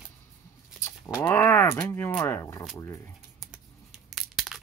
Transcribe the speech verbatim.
Wah, thank you, boy.